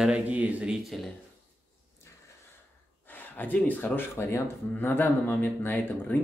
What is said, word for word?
Дорогие зрители, один из хороших вариантов на данный момент на этом рынке